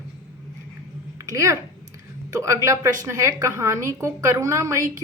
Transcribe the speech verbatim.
Clear. तो अगला प्रश्न है, कहानी को करुणामयी